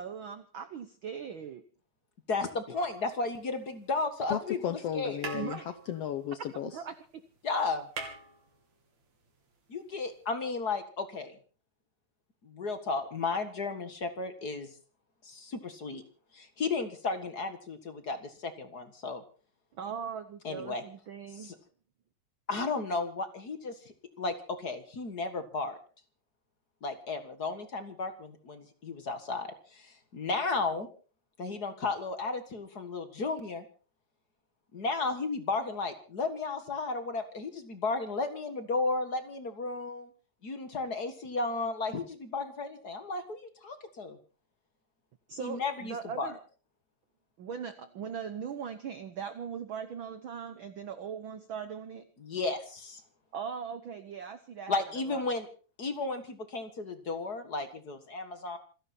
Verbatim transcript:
Um, I be scared. That's the point. That's why you get a big dog. So you have to control them. Yeah, right. You have to know who's the boss. Right. Yeah. You get. I mean, like, okay. Real talk. My German Shepherd is super sweet. He didn't start getting attitude until we got the second one. So. Oh. Anyway. So, I don't know what he just like. Okay, he never barked, like ever. The only time he barked when when he was outside. Now that he done caught little attitude from little Junior, now he be barking like, "Let me outside" or whatever. He just be barking, "Let me in the door, let me in the room. You didn't turn the A C on." Like he just be barking for anything. I'm like, who are you talking to? So he never used to bark. Other, when the when the new one came, that one was barking all the time, and then the old one started doing it. Yes. Oh, okay, yeah, I see that. Like even when even when people came to the door, like if it was Amazon